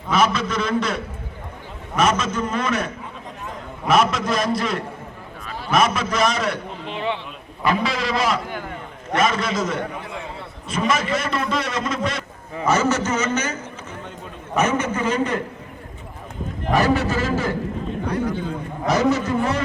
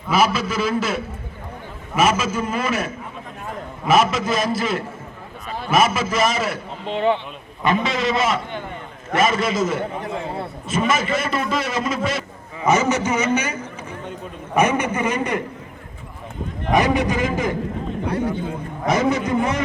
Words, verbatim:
நாற்பத்தி ரெண்டு, நாற்பத்தி மூணு, நாற்பத்தி அஞ்சு, நாற்பத்தி ஆறு, ஐம்பது ரூபாய். யார் கேட்டது? சும்மா கேட்டு விட்டு ஐம்பத்தி ஒண்ணு, ஐம்பத்தி ரெண்டு, ஐம்பத்தி ரெண்டு, ஐம்பத்தி மூணு.